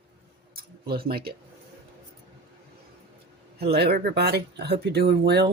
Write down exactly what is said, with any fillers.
Let's make it. Hello, everybody. I hope you're doing well.